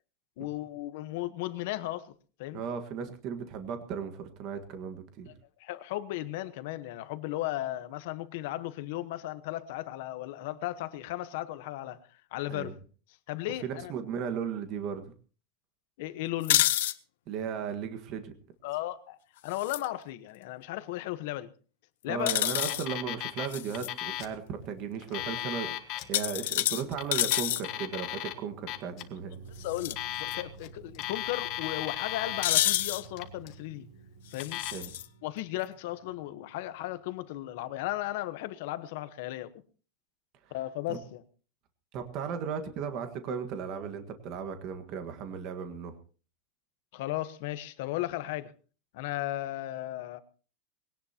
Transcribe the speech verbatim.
ومدمناها اصلا، فاهمني؟ اه، في ناس كتير بتحبها اكتر من فورتنايت كمان بكتير. ح- حب ادمان كمان، يعني حب اللي هو مثلا ممكن يلعب له في اليوم مثلا ثلاث ساعات على، ولا ثلاث ساعات إيه، خمس ساعات ولا حاجه على على ايوه. فالورنت. طب وفي ليه ناس انا؟ مدمنة لول دي برضه، ايه ايه لول دي؟ اللي هي ليج اوف ليجند. اه، انا والله ما اعرف ليه، يعني انا مش عارف هو ايه الحلو في اللعبه دي. لعبه اه يعني انا اصلا لما بشوف لها فيديوهات مش عارف، ما بتعجبنيش، ما بحبش انا. هي ش- صورتها عامله زي كونكر كده، لو فاكر كونكر بتاعت زمان. كنت لسه اقول لك ك- ك- كونكر، و- وحاجه قلبه على اتنين دي اصلا اكتر من ثري دي، فاهمني؟ ايوه. ومفيش جرافيكس اصلا، وحاجه حاجه قمه العبط، يعني انا انا ما بحبش العاب بصراحه الخياليه وكده. ف- طب فبس يعني. طب تعالى دلوقتي كده ابعت لي قائمة الالعاب اللي انت بتلعبها كده، ممكن ابقى احمل لعبة منهم. خلاص ماشي، طب اقول لك على حاجه. انا